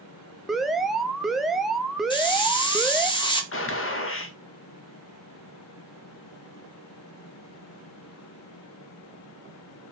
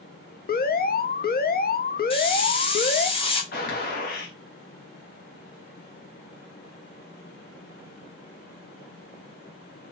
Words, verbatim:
(no speech)